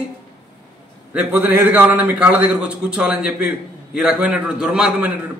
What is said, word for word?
రేపు పొద్దున ఏది కావాలన్నా మీ కాళ్ళ దగ్గరకు వచ్చి కూర్చోవాలని చెప్పి ఈ రకమైనటువంటి దుర్మార్గమైనటువంటి